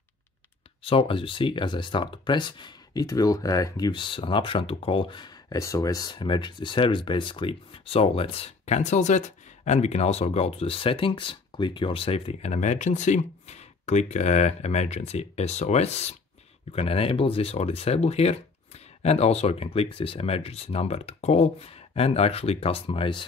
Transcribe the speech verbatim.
So as you see, as I start to press, it will uh, gives an option to call S O S emergency service basically. So let's cancel that, and we can also go to the settings, click your safety and emergency, click uh, emergency S O S. You can enable this or disable here, and also you can click this emergency number to call and actually customize